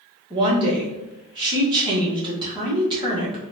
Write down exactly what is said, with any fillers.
One day, she changed a tiny turnip